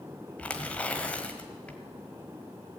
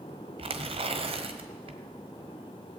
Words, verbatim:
(no speech)